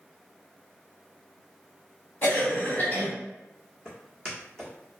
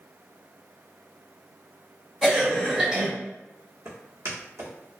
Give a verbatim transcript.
(no speech)